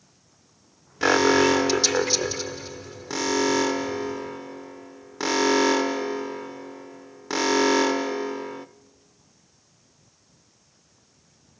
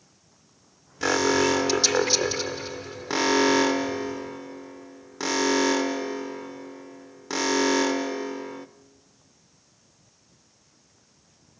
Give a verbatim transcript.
Enemy detected.